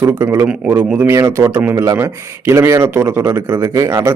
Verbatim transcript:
சுருக்கங்களும் ஒரு முதுமையான தோற்றமும் இல்லாமல் இளமையான தோற்றத்தோடு இருக்கிறதுக்கு அட